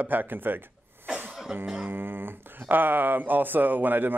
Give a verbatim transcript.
Webpack config. Mm. Um, also, when I did my